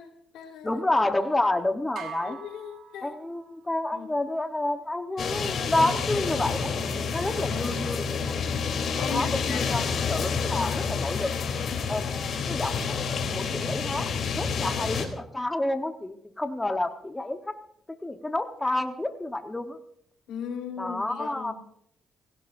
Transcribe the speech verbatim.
Đúng rồi, đúng rồi, đúng rồi, đấy. Anh sao anh giờ đi anh là anh đó cứ như vậy đó. Nó rất là vui vui. Câu hát cũng như trong sự là rất là nội lực. Ờ, cái giọng của chị ấy hát rất là hay, rất là cao luôn á chị. Chị không ngờ là chị ấy hát tới cái những cái nốt cao vút như vậy luôn á. Ừm, nghe Đó.